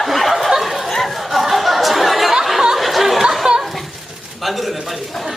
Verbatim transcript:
지금 아니야? 만들어내 빨리.